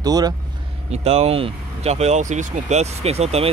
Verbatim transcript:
Então, já foi lá o serviço completo, suspensão também